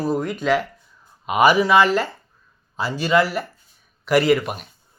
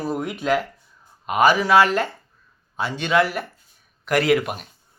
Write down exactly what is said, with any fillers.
உங்கள் வீட்டில் ஆறு நாளில் அஞ்சு நாளில் கறி எடுப்பாங்க.